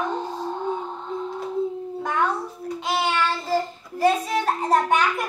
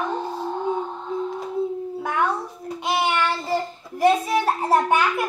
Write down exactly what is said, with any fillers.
mouth, and this is the back of